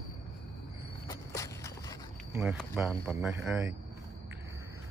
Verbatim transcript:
nè bàn phần này ai